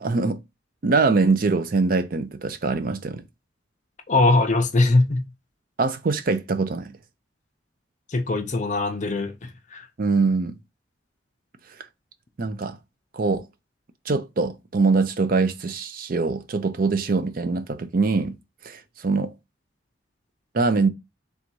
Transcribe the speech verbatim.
あの、ラーメン二郎仙台店って確かありましたよね。ああ、ありますね。あそこしか行ったことないです。結構いつも並んでる。うん。なんか、こう、ちょっと友達と外出しよう、ちょっと遠出しようみたいになった時に、その、ラーメン